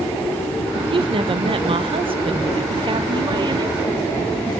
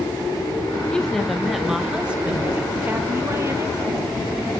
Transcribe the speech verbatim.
You've never met my husband, Godmother.